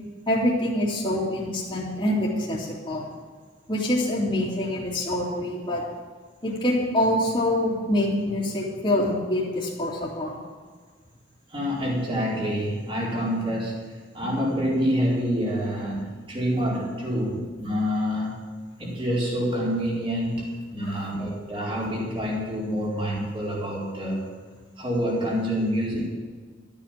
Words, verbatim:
Everything is so instant and accessible, which is amazing in its own way, but it can also make music feel a bit disposable. Uh, exactly. I confess, I'm a pretty heavy uh, dreamer too. Uh, it's just so convenient, uh, but I have been trying to more mindful about uh, how I consume music.